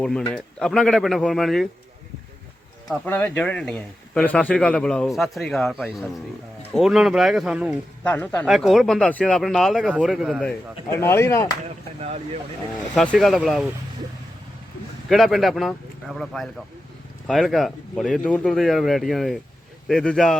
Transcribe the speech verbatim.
Foreman ਹੈ ਆਪਣਾ ਕਿਹੜਾ ਪਿੰਡ ਫੋਰਮੈਨ ਜੀ? ਆਪਣਾ ਵੇ ਜੜੇ ਢੰਡੀਆਂ ਜੀ। ਪਹਿਲੇ ਸਤਿ ਸ੍ਰੀ ਅਕਾਲ ਦਾ ਬੁਲਾਓ। ਸਤਿ ਸ੍ਰੀ ਅਕਾਲ ਭਾਈ, ਸਤਿ ਸ੍ਰੀ ਅਕਾਲ। ਉਹਨਾਂ ਨੇ ਬੁਲਾਇਆ ਕਿ ਸਾਨੂੰ ਤੁਹਾਨੂੰ ਤੁਹਾਨੂੰ ਇੱਕ ਹੋਰ ਬੰਦਾ ਸੀ ਆਪਣੇ ਨਾਲ ਦਾ ਕਿ ਹੋਰ ਇੱਕ ਬੰਦਾ ਹੈ ਨਾਲ ਹੀ ਨਾ ਨਾਲ ਹੀ ਸਤਿ ਸ੍ਰੀ ਅਕਾਲ ਦਾ ਬੁਲਾਓ। ਕਿਹੜਾ ਪਿੰਡ ਆਪਣਾ? ਆਪਣਾ ਫਾਜ਼ਿਲਕਾ। ਫਾਜ਼ਿਲਕਾ ਬੜੇ ਦੂਰ ਦੂਰ ਦੇ ਯਾਰ ਵੈਰਾਈਟੀਆਂ ਨੇ। ਤੇ ਦੂਜਾ